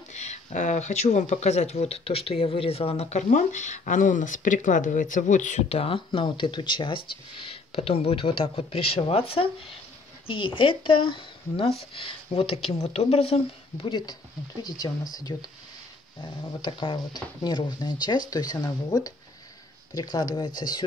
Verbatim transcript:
Хочу вам показать вот то, что я вырезала на карман. Оно у нас прикладывается вот сюда, на вот эту часть. Потом будет вот так вот пришиваться. И это у нас вот таким вот образом будет. Вот видите, у нас идет вот такая вот неровная часть. То есть она вот прикладывается сюда.